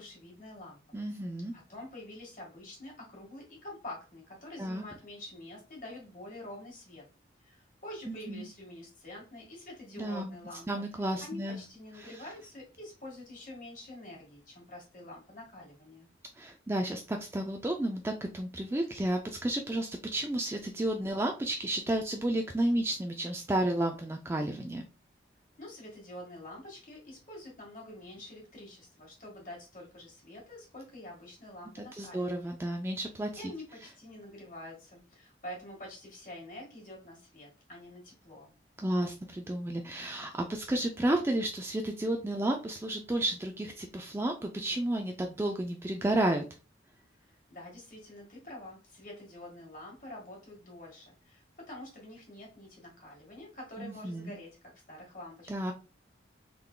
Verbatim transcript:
душевидная лампа. Мгм. Потом появились обычные, округлые и компактные, которые Так. занимают меньше места и дают более ровный свет. Позже Мгм. появились люминесцентные и Да, светодиодные лампы. самые Они классные. почти не нагреваются и используют еще меньше энергии, чем простые лампы накаливания. Да, сейчас так стало удобно, мы так к этому привыкли. А подскажи, пожалуйста, почему светодиодные лампочки считаются более экономичными, чем старые лампы накаливания? Ну, светодиодные лампочки используют намного меньше электричества, чтобы дать столько же света, сколько и обычные Вот лампы это здорово, накаливания. да, меньше И они платить. почти не нагреваются, поэтому почти вся энергия идет на свет, а не на тепло. Классно придумали. А подскажи, правда ли, что светодиодные лампы служат дольше других типов ламп, и почему они так долго не перегорают? Да, действительно, ты права. Светодиодные лампы работают дольше, потому что в них нет нити накаливания, которая может Мгм. сгореть, как в старых лампочках. Так,